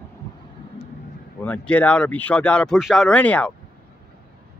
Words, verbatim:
will not get out or be shoved out or pushed out or any out.